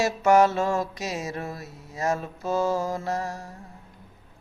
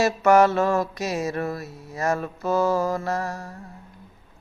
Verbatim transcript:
পালকের আলপনা।